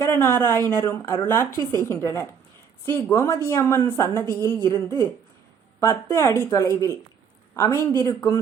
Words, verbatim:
சங்கரநாராயணரும் அருளாட்சி செய்கின்றனர். ஸ்ரீ கோமதி அம்மன் சன்னதியில் இருந்து பத்து அடி தொலைவில் அமைந்திருக்கும்